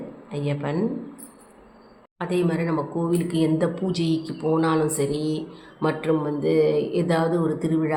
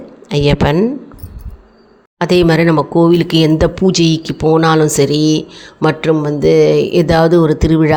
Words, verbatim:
ஐயப்பன். அதே மாதிரி நம்ம கோவிலுக்கு எந்த பூஜைக்கு போனாலும் சரி, மற்றும் வந்து ஏதாவது ஒரு திருவிழா